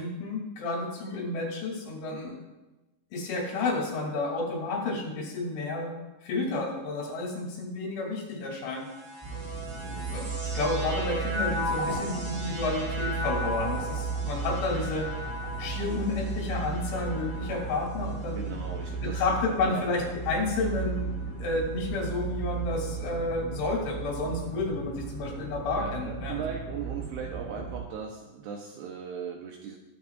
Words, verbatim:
finden, geradezu in Matches und dann ist ja klar, dass man da automatisch ein bisschen mehr filtert oder dass alles ein bisschen weniger wichtig erscheint. Ich glaube, gerade bei Kindern geht so ein bisschen Individualität verloren. Das ist, man hat da diese schier unendliche Anzahl möglicher Partner und dann genau, betrachtet man vielleicht die Einzelnen äh, nicht mehr so, wie man das äh, sollte oder sonst würde, wenn man sich zum Beispiel in einer Bar kennt. Ja. Und, und vielleicht auch einfach, dass, dass äh, durch diese